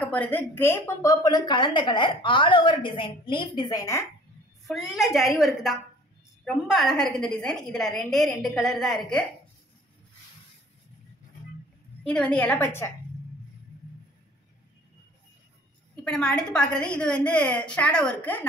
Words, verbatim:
போகிறது கிரேப்பும் பர்பிளும் கலந்த colour all over design leaf டிசைனை ஃபுல்லாக ஜரி ஒர்க்கு தான். ரொம்ப அழகாக இருக்குது இந்த டிசைன். இதில் ரெண்டே ரெண்டு கலர் தான் இருக்குது. இது வந்து இலப்பச்சை. இப்போ நம்ம அடுத்து பார்க்குறது இது வந்து ஷேடோ ஒர்க்கு.